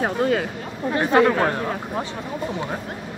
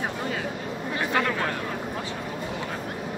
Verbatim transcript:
角度也，角度过来了，哇，差不多呢。